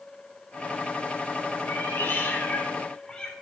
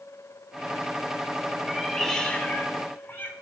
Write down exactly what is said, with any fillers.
(no speech)